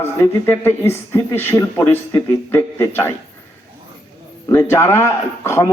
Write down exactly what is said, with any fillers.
রাজনীতিতে একটা স্থিতিশীল পরিস্থিতি দেখতে চাই, যারা ক্ষমতা